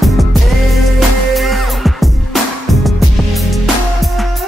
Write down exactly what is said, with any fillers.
(no speech)